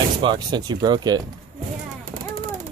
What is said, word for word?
Xbox since you broke it.